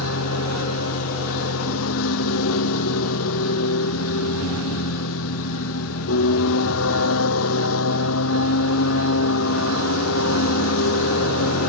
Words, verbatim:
(no speech)